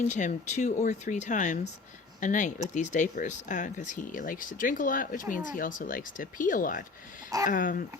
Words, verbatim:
change him two or three times a night with these diapers because uh, he likes to drink a lot, which means he also likes to pee a lot. Um,